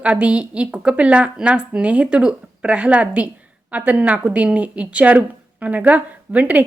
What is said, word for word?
అది ఈ కుక్కపిల్ల నా స్నేహితుడు ప్రహ్లాద్ది, అతను నాకు దీన్ని ఇచ్చారు అనగా వెంటనే